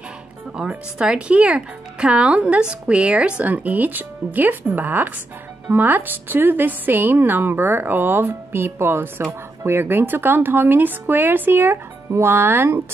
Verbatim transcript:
or start here. Count the squares on each gift box match to the same number of people. So we're going to count how many squares here. One,